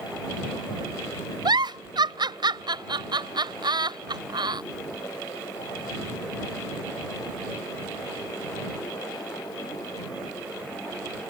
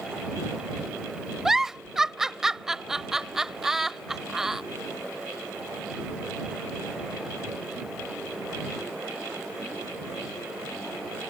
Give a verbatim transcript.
(no speech)